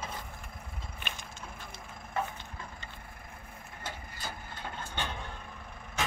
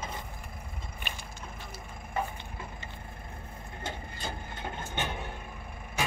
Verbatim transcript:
(no speech)